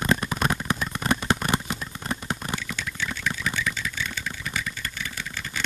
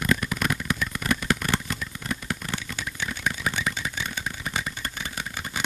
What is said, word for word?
(no speech)